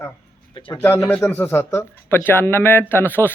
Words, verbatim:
ਪਚਾਨਵੇਂ ਤਿੰਨ ਸੌ ਸੱਤ ਪਚਾਨਵੇਂ ਤਿੰਨ ਸੌ